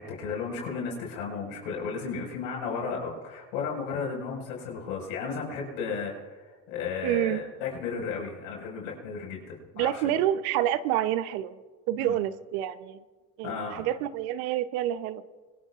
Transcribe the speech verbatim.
كده اللي هو مش كل الناس تفهمه، مش كل، ولازم يبقى في معنى ورا ورا مجرد ان هو مسلسل وخلاص. يعني مثلا بحب امم بلاك ميرور قوي، انا بحب بلاك ميرور جدا، ما بلاك اعرفش ليه. ميرور حلقات معينة حلوة to be honest يعني. يعني حاجات اه معينة هي اللي فيها اللي حلوة.